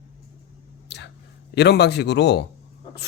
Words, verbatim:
자, 이런 방식으로